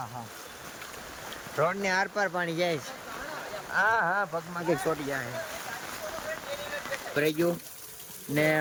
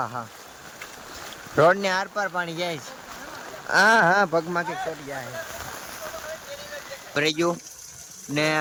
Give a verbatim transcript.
હા રોડ ને આર પાર પાણી જાય છે. હા હા પગમાં કઈ છોટી જાય. પ્રેજુ ને